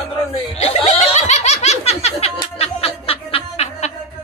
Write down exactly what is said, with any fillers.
nih.